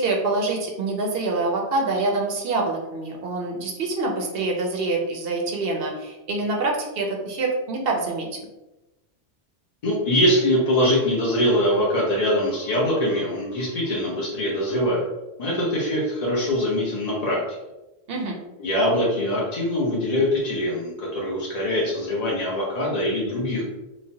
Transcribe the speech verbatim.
Если положить недозрелый авокадо рядом с яблоками, он действительно быстрее дозреет из-за этилена? Или на практике этот эффект не так заметен? Ну, если положить недозрелое авокадо рядом с яблоками, он действительно быстрее дозревает. Этот эффект хорошо заметен на практике. Мгм. Яблоки активно выделяют этилен, который ускоряет созревание авокадо и других.